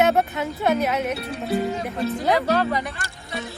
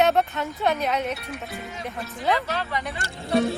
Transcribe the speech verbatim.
अब खान्छु अनि अहिले एकछिनपछि देखाउँछु ल।